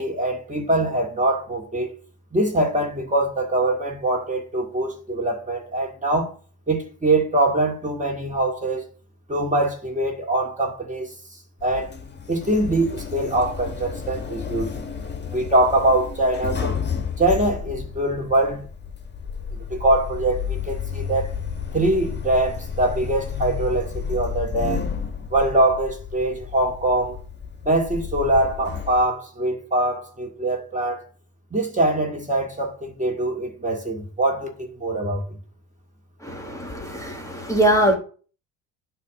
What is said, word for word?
and people have not moved it. This happened because the government wanted to boost development and now it create problem too many houses, too much debate on companies and still big scale of construction is used. We talk about China. So China is built world record project, we can see that three dams, the biggest hydroelectricity on the dam, world longest bridge, Hong Kong, massive solar pa- farms, wind farms, nuclear plants. This China decides something they do it massive. What do you think more about it? Yeah,